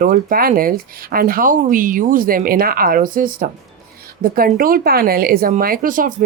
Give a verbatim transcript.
control panels and how we use them in our R O system. The control panel is a Microsoft